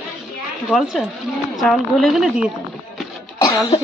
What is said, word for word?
গলছে? চাউল গলে গেলে দিয়ে দিন। চাউল